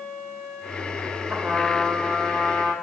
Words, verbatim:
(no speech)